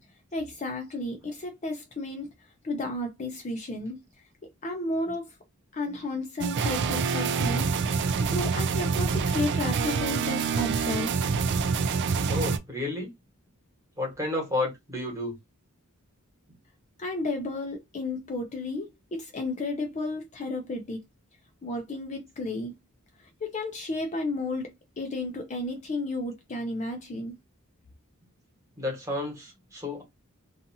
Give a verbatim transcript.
Exactly, it's a testament to the artist's vision. I'm more of an on-set creative person, so I prefer to create rather than just observe. Oh, really? What kind of art do you do? I dabble in pottery. It's incredible therapeutic working with clay. You can shape and mold it into anything you would can imagine. That sounds so